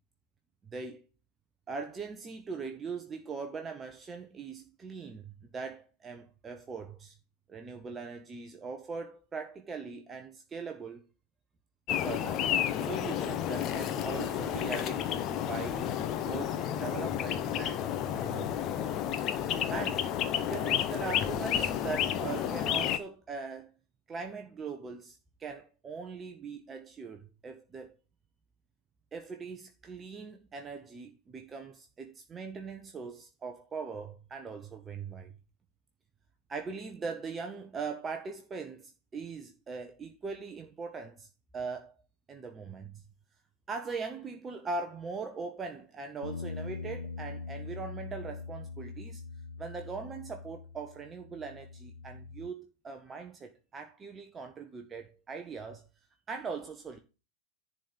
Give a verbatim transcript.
The urgency to reduce the carbon emission is clean that em- efforts. Renewable energy is offered practically and scalable solution that can also be identified both development and and international arguments that uh, can also uh, climate globals can only be achieved if the if it is clean energy becomes its maintenance source of power and also wind wide. I believe that the young uh, participants is uh, equally important uh, in the moments. As the young people are more open and also innovated and environmental responsibilities, when the government support of renewable energy and youth uh, mindset actively contributed ideas and also solutions